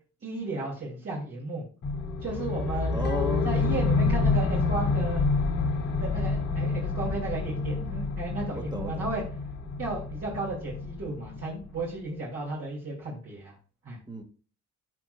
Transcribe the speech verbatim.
医疗显像萤幕，就是我们在医院里面看那个 X 光的的那个 X 光片那个影影呃那种萤幕啊，它会要比较高的解析度嘛，才不会去影响到它的一些判别啊。哎，嗯，